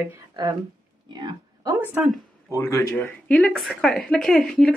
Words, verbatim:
Um, yeah, almost done. All good, yeah. He looks quite, look here, he looks